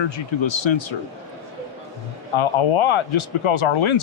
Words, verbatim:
energy to the sensor. Uh, a lot, just because our lens